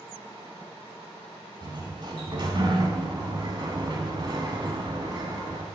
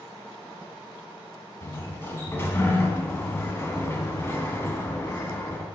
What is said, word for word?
(no speech)